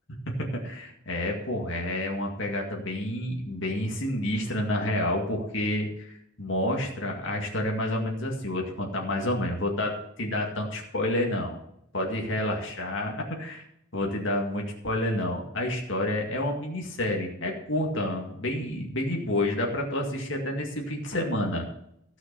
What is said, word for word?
É, pô, é uma pegada bem, bem sinistra na real, porque mostra a história mais ou menos assim. Vou te contar mais ou menos. Vou dar, te dar tanto spoiler, não. Pode relaxar, vou te dar muito spoiler, não. A história é uma minissérie, é curta, bem, bem de boas, dá pra tu assistir até nesse fim de semana.